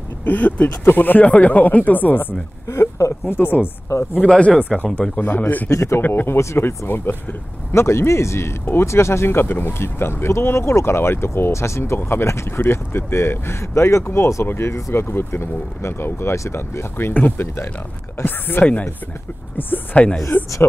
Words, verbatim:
適当な。いやいや、本当そうですね。本当そうです。僕大丈夫ですか、本当にこんな話。いいと思う。面白い質問だって。なんかイメージ、お家が写真家っていうのも聞いてたんで、子供の頃から割とこう写真とかカメラに触れ合ってて、大学もその芸術学部っていうのもなんかお伺いしてたんで、作品撮ってみたいな。一切ないですね。一切ないです。